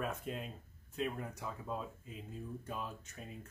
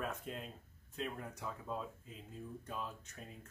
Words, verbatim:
Graph Gang. Today we're going to talk about a new dog training